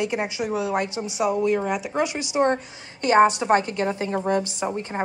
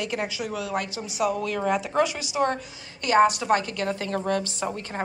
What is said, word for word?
and actually really liked them. So we were at the grocery store. He asked if I could get a thing of ribs so we can have